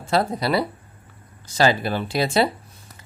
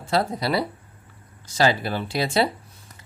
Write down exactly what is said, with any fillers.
অর্থাৎ এখানে ষাট গ্রাম। ঠিক আছে,